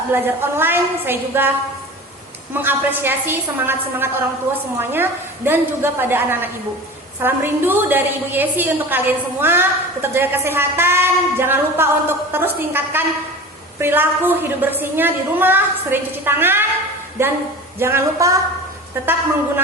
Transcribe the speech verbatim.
belajar online. Saya juga mengapresiasi semangat-semangat orang tua semuanya dan juga pada anak-anak ibu. Salam rindu dari Ibu Yesi untuk kalian semua. Tetap jaga kesehatan. Jangan lupa untuk terus tingkatkan perilaku hidup bersihnya di rumah, sering cuci tangan, dan jangan lupa tetap menggunakan